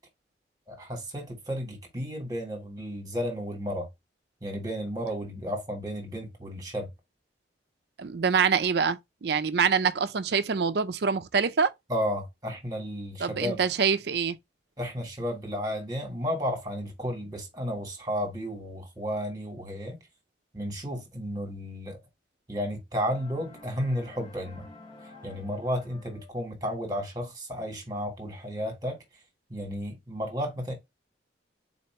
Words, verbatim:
حسيت بفرق كبير بين الزلمة والمرأة، يعني بين المرأة وال... عفوا بين البنت والشاب. بمعنى ايه بقى؟ يعني بمعنى انك اصلا شايف الموضوع بصورة مختلفة؟ اه احنا طب انت الشباب، شايف ايه؟ احنا الشباب بالعادة ما بعرف عن الكل، بس انا واصحابي واخواني وهيك بنشوف انه ال... يعني التعلق اهم من الحب عندنا. يعني مرات انت بتكون متعود على شخص عايش معه طول حياتك، يعني مرات مثلا